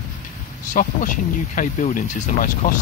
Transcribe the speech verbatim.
Soft washing U K buildings is the most cost